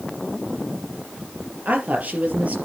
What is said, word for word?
I thought she was Miss